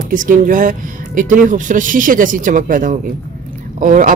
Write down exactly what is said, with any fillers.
की स्किन जो है इतनी खूबसूरत शीशे जैसी चमक पैदा होगी और